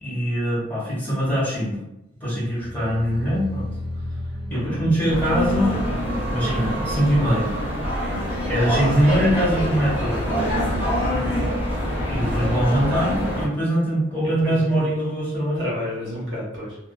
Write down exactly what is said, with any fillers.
E eh, pá, fixa-me até às cinco. Depois tenho que ir buscar a minha mulher, pronto. E depois quando chego a casa, imagina, cinco e meia. É das cinco e meia a casa do método. E depois vou ao jantar e depois não tenho. Ou até mais uma hora e duas a trabalhar. Trabalhas um bocado depois.